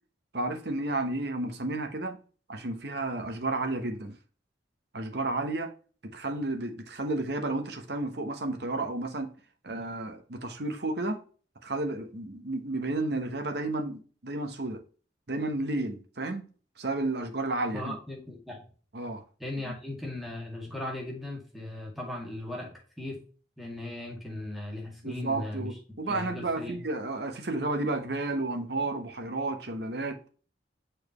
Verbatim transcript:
فعرفت ان هي يعني ايه هم مسمينها كده عشان فيها اشجار عاليه جدا. اشجار عاليه بتخلي بتخلي الغابه لو انت شفتها من فوق مثلا بطياره او مثلا آه، بتصوير فوق كده، هتخلي مبين ان الغابه دايما دايما سوداء، دايما ليل، فاهم؟ بسبب الاشجار العاليه اه، دي. يمكن فعلا. اه. لان يعني يمكن آه، الاشجار عاليه جدا، في طبعا الورق كثيف، لان هي يمكن آه، ليها سنين بالظبط. آه، مش مش وبقى هناك هتفضل بقى في سريع. آه، في في الغابه دي بقى جبال وانهار وبحيرات شلالات.